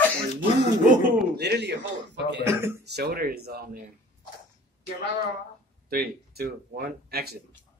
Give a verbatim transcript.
Ooh. Literally your whole fucking shoulders on there. Three, two, one, action.